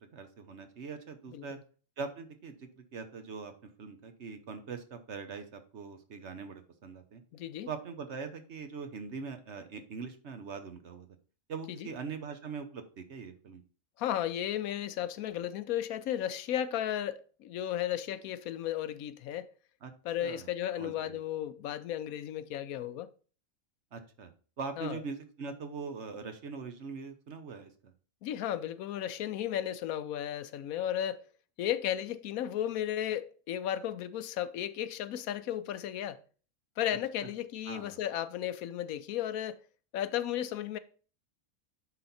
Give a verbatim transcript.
प्रकार से होना चाहिए। अच्छा दूसरा बिल्कुल। जो आपने देखिए ज़िक्र किया था जो आपने फ़िल्म का कि कॉन्क्वेस्ट ऑफ पैराडाइज़ आपको उसके गाने बड़े पसंद आते हैं। जी, तो जी। आपने बताया था कि जो हिंदी में अ, इ इंग्लिश में अनुवाद उनका हुआ था। क्या वो जी, किसी जी। अन्य भाषा में उपलब्ध थी क्या ये फ़िल्म? हाँ, हाँ, ये मेरे हिसाब से मैं गलत नहीं तो ये शायद से रशिया का जो है रशिया की ये फ़िल्म और गीत है। पर अच्छा, इसका जो है समझ अनुवाद गया। वो बाद में अंग्रेज़ी में किया गया होगा। अच्छा, तो आपने जो हाँ। म्यूज़िक सुना था वो अ, रशियन ओरिजिनल म्यूज़िक सुना हुआ है इसका? जी हाँ, बिल्कुल वो रशियन ही मैंने सुना हुआ है असल में और ये कह लीजिए कि ना वो मेरे एक बार को बिल्कुल सब एक-एक शब्द सर के ऊपर से गया। पर है ना कह अच्छा, लीजिए कि बस हाँ। आपने फ़िल्म देखी और अ, तब मुझे समझ में